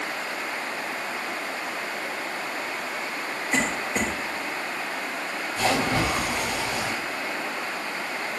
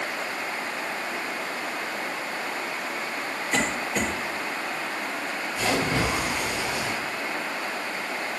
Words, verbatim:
(no speech)